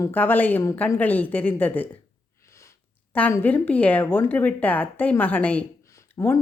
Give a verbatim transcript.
கவலையும் கண்களில் தெரிந்தது. தான் விரும்பிய ஒன்றுவிட்ட அத்தை மகனை முன்